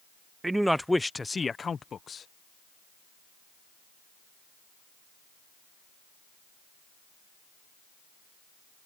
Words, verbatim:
I do not wish to see account books.